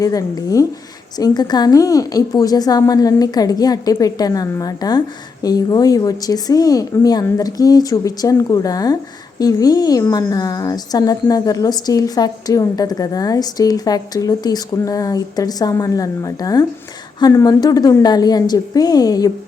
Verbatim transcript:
లేదండి. ఇంకా కానీ ఈ పూజ సామాన్లన్నీ కడిగి అట్టే పెట్టాను అనమాట. ఇగో ఇవి వచ్చేసి మీ అందరికీ చూపించాను కూడా. ఇవి మన సనత్ నగర్లో స్టీల్ ఫ్యాక్టరీ ఉంటుంది కదా, స్టీల్ ఫ్యాక్టరీలో తీసుకున్న ఇత్తడి సామాన్లు అనమాట. హనుమంతుడిది ఉండాలి అని చెప్పి